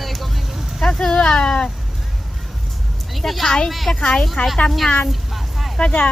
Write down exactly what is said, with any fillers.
เลยก็ไม่รู้ก็คือจะขายจะขายขายตามงานก็จะ